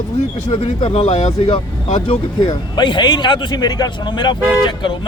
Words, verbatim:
ਤੁਸੀਂ ਪਿਛਲੇ ਦਿਨੀ ਧਰਨਾ ਲਾਇਆ ਸੀਗਾ, ਅੱਜ ਉਹ ਕਿੱਥੇ ਆ? ਬਾਈ ਹੈ ਹੀ ਨਹੀਂ। ਆ ਤੁਸੀਂ ਮੇਰੀ ਗੱਲ ਸੁਣੋ, ਮੇਰਾ ਫੋਨ ਚੈੱਕ ਕਰੋ।